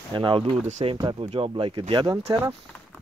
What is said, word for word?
and I'll do the same type of job like the other antenna.